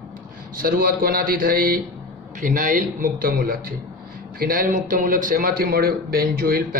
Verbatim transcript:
શરૂઆત કોનાથી થઈ? ફિનાઇલ મુક્તમૂલકથી. ફિનાઇલ મુક્તમૂલક શેમાંથી મળ્યો? બેન્ઝોઇલ